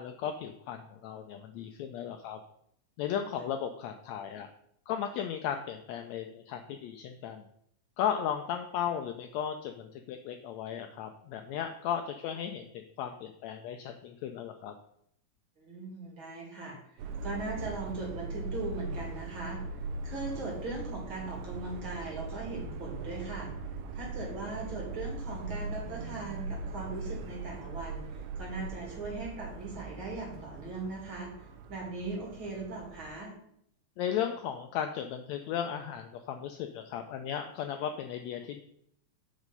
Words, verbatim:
แล้วก็ผิวพรรณของเราเนี่ยมันดีขึ้นแล้วครับในเรื่องของระบบขับถ่ายอ่ะก็มักจะมีการเปลี่ยนแปลงไปในทางที่ดีเช่นกันก็ลองตั้งเป้าหรือไม่ก็จดบันทึกเล็กๆเอาไว้อะครับแบบเนี้ยก็จะช่วยให้เห็นถึงความเปลี่ยนแปลงได้ชัดยิ่งขึ้นแล้วครับ อืมได้ค่ะก็น่าจะลองจดบันทึกดูเหมือนกันนะคะเคยจดเรื่องของการออกกำลังกายแล้วก็เห็นผลด้วยค่ะถ้าเกิดว่าจดเรื่องของการรับประทานกับความรู้สึกในแต่ละวันก็น่าจะช่วยให้ปรับนิสัยได้อย่างต่อเนื่องนะคะแบบนี้โอเคหรือเปล่าคะในเรื่องของการจดบันทึกเรื่องอาหารกับความรู้สึกอะครับอันเนี้ยก็นับว่าเป็นไอเดียที่